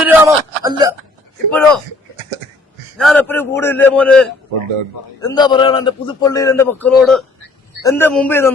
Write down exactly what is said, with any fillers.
ആണോ അല്ല ഇപ്പോഴോ ഞാൻ എപ്പോഴും കൂടിയില്ലേ മോനെ എന്താ പറയണം എന്റെ പുതുപ്പള്ളിയിൽ എന്റെ മക്കളോട് എന്റെ മുമ്പിൽ